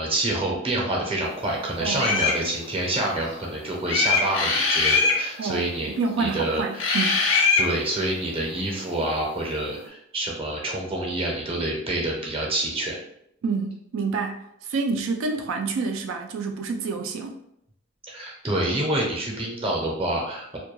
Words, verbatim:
呃，气候变化的非常快，可能上一秒的晴天，下一秒可能就会下大雨之类的，所以你你的，对，所以你的衣服啊或者什么冲锋衣啊，你都得备的比较齐全。嗯，明白。所以你是跟团去的是吧？就是不是自由行？对，因为你去冰岛的话，呃